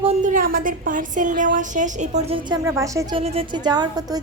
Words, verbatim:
বন্ধুরা আমাদের পার্সেল নেওয়া শেষ, এই পর্যন্ত আমরা বাসায় চলে যাচ্ছি। যাওয়ার পথে